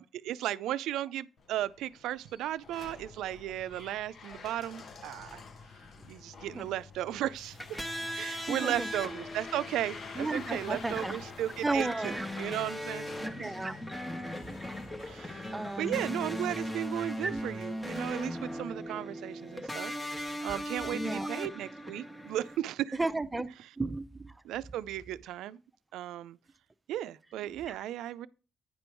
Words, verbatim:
It's like once you don't get uh picked first for dodgeball, it's like yeah, the last and the bottom, ah, you just getting the leftovers. We're leftovers. That's okay. That's okay. Leftovers still get ate too. You know what I'm saying? Yeah. But yeah, no, I'm glad it's been going good for you. You know, at least with some of the conversations and stuff. Um, can't wait to get Yeah. paid next week. That's gonna be a good time. Um, yeah, but yeah, I I